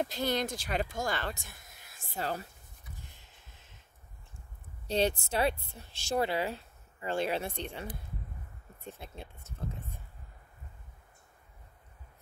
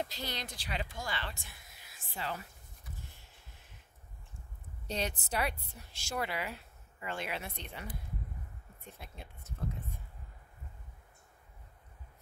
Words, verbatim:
a pain to try to pull out. So it starts shorter earlier in the season. Let's see if I can get this to focus.